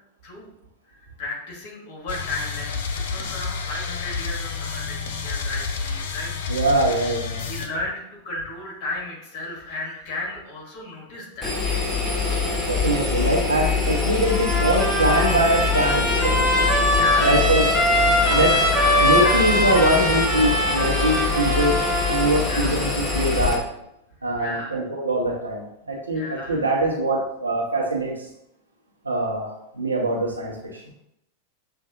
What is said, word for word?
through practicing over time, like it was around five hundred years or some hundred years, I believe, right? Yeah, yeah, yeah. He learned to control time itself, and Kang also noticed that. Definitely, yeah. And actually, this was planned by a scientist. Like, uh, let's Loki is the one who actually created, who was created to say that uh, Yeah, control all the time. Actually, yeah, actually, that is what uh, fascinates uh, me about the science fiction.